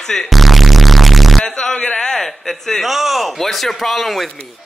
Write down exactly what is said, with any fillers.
That's it. That's all I'm gonna add. That's it. No. What's your problem with me?